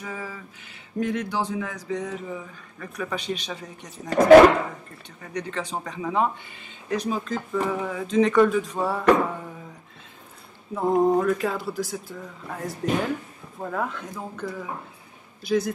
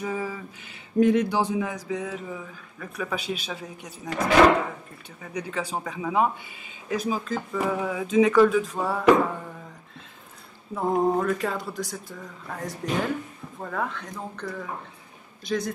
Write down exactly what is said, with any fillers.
Je milite dans une A S B L, le club Achille Chavet, qui est une A S B L culturelle d'éducation permanente. Et je m'occupe euh, d'une école de devoirs euh, dans le cadre de cette A S B L. Voilà. Et donc, euh, j'hésite